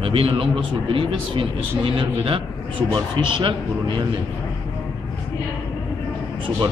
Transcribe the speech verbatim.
ما بين اللونجس والبريفس في اسمه ايه النيرف ده؟ سوبرفيشال برونيال نيرف. سوبر